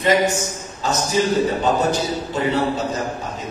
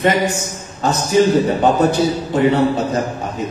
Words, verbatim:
Effects असतील जे बापाचे परिणाम अद्याप आहेत.